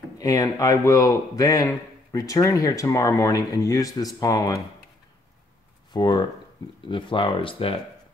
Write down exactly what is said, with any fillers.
And I will then return here tomorrow morning and use this pollen for the flowers that